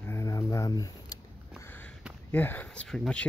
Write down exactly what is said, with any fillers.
And um, um, yeah, that's pretty much it.